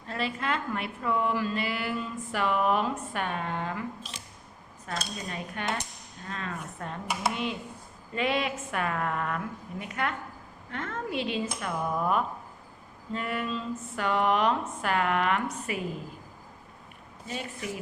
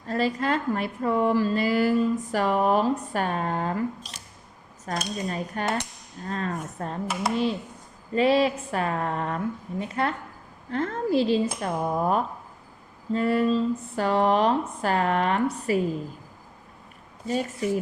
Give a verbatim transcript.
อะไรคะไหมพรมหนึ่งสองสามสามอยู่ไหนคะอ้าวสามอยู่นี่เลขสามเห็นไหมคะอ้าวมีดินสอหนึ่งสองสามสี่เลขสี่